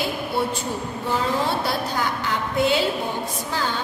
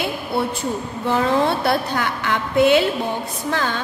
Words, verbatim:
ઓછું ગણો તથા આપેલ બોક્સમાં